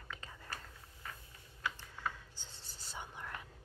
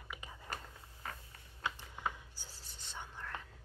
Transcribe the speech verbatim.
together. So this is a Saint Laurent